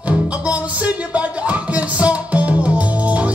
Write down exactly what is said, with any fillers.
I'm gonna send you back to Arkansas.